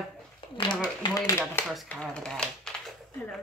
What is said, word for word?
You never, you only got the first car out of the bag. Hello.